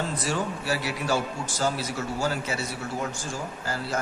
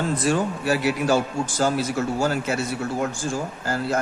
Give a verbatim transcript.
zero, we are getting the output sum is equal to one and carry is equal to what, zero, and